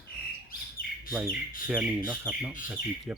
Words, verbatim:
ไว้แค่นี้เนาะครับเนาะก็สิเก็บ